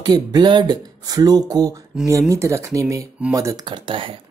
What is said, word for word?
के blood flow को नियमित रखने में मदद करता है।